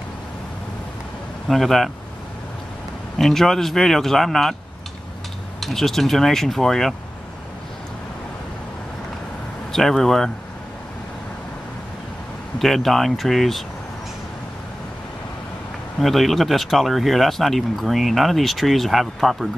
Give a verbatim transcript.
Look at that. Enjoy this video, because I'm not. It's just information for you. It's everywhere. Dead, dying trees. Look at, the, look at this color here. That's not even green. None of these trees have a proper green.